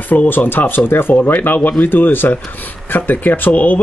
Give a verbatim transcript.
flows on top. So therefore right now what we do is uh, cut the capsule over.